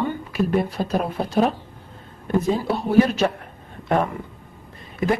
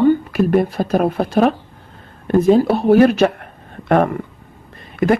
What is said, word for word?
كل بين فترة وفترة. زين هو يرجع إذا